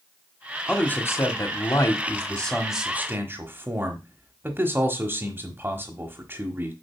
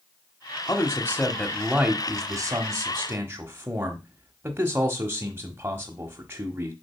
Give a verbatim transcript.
Others have said that light is the sun's substantial form, but this also seems impossible for two reasons.